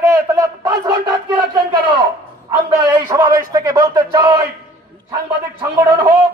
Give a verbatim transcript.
তাহলে পাঁচ ঘন্টা আটকে রাখলেন কেন? আমরা এই সমাবেশ থেকে বলতে চাই, সাংবাদিক সংগঠন হোক,